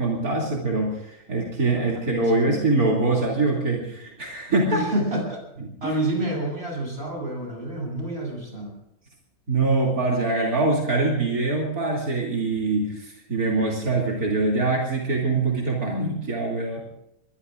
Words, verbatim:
contaste, pero el que, el que lo vive es quien lo goza, ¿sí o qué? A mí sí me dejó muy asustado, weón, a mí me dejó muy asustado. No, parce, hágale, voy a buscar el video, parce, y, y me muestras, porque yo ya sí quedé como un poquito paniqueado, weón.